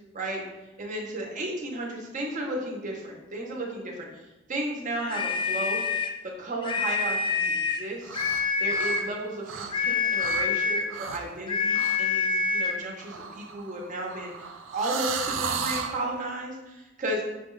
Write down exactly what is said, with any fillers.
right? And then to the eighteen hundreds, things are looking different. Things are looking different. Things now have a flow. The color hierarchies exist. There is levels of contempt and erasure for identity in these, you know, junctures of people who have now been almost to the degree of colonized. Because